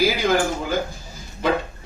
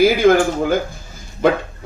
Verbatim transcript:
தேடி வர்றது போல. பட்